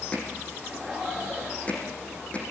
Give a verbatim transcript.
(no speech)